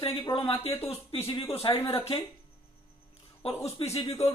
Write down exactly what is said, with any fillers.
तरह की प्रॉब्लम आती है तो उस पीसीबी को साइड में रखें और उस पीसीबी को